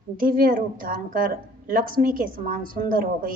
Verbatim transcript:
दिव्य रूप धारण कर लक्ष्मी के समान सुंदर हो गई।